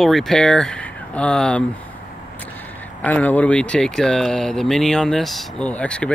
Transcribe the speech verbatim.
Repair. um, I don't know, what do we take uh, the Mini on this little excavator?